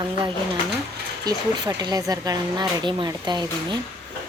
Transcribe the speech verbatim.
ಹಾಗಾಗಿ ನಾನು liquid ಫರ್ಟಿಲೈಸರ್ಗಳನ್ನು ready ಮಾಡ್ತಾ ಇದ್ದೀನಿ.